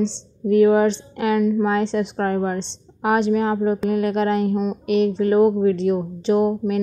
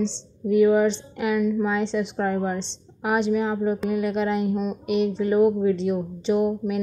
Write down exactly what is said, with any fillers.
viewers and my subscribers, आज मैं आप लोग के लिए लेकर आई हूँ एक व्लॉग वीडियो जो मैंने